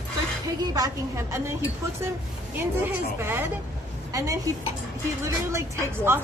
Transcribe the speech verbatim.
starts piggybacking him, and then he puts him into his bed, and then he he literally like takes off